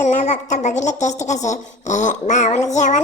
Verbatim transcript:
न बघता बघितलं टेस्ट कसे बा आवडलं जेवण